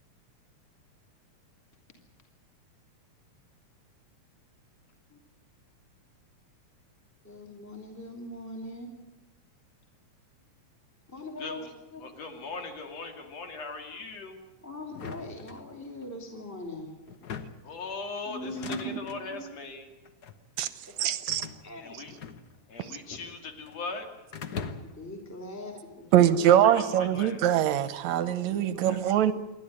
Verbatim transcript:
Good morning, good morning. Morning, good, well, good morning, good morning, good morning. How are you? I'm great. How are you this morning? Oh, this is the day the Lord has made. And we and we choose to do what? Be glad. Rejoice and be glad. Hallelujah. Good morning.